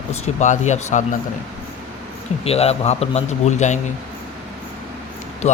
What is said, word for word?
उसके बाद ही आप साधना करें, क्योंकि अगर आप वहाँ पर मंत्र भूल जाएंगे तो